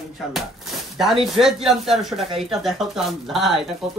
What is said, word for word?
ইনশাআল্লাহ। দামি ড্রেস দিলাম তেরোশো টাকা। এটা দেখাও তো আল্লাহ, এটা কত